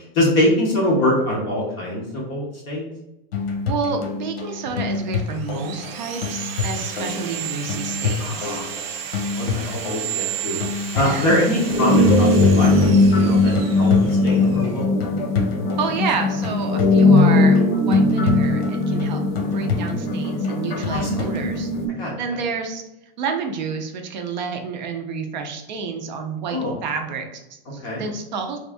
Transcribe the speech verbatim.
Does baking soda work on all kinds of old steaks? Well, baking soda is great for most types, especially greasy steaks. Okay, I'll, I'll look at that too. Uh, are there any common trusted vitamins, you know, that help a steak grow well? Oh, yeah, so a few are white vinegar. It can help break down stains and neutralize Awesome. odors. I got Then that. there's lemon juice, which can lighten and refresh stains on white Oh, fabrics. okay. Then salt